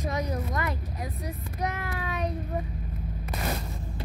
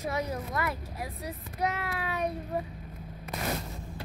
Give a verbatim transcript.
sure you like and subscribe.